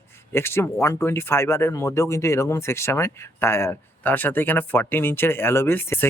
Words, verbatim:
Xtreme one twenty five আরের মধ্যেও কিন্তু এরকম সেকশনের টায়ার, তার সাথে এখানে ফোরটিন ইঞ্চের অ্যালয় হুইল।